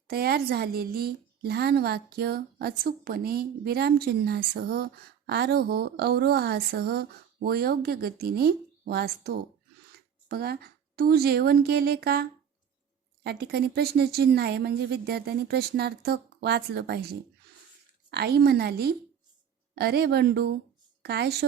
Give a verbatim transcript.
तयार झालेली लहान वाक्य अचूकपणे विरामचिन्हासह आरोह अवरोहासह व योग्य गतीने वाचतो. बघा, तू जेवण केले का? या ठिकाणी प्रश्नचिन्ह आहे, म्हणजे विद्यार्थ्यांनी प्रश्नार्थक वाचलं पाहिजे. आई म्हणाली, अरे बंडू, काय शो